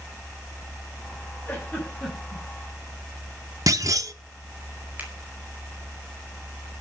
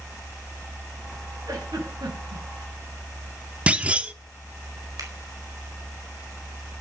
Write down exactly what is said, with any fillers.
(no speech)